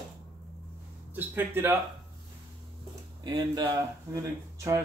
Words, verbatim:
just picked it up, and uh, I'm gonna try